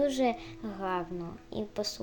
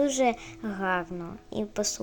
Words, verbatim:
дуже гарно і послухати.